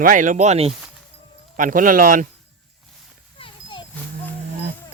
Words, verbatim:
ไหวแล้วบ่นี่ปั่นคนละรอน